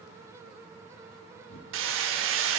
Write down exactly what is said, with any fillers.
(no speech)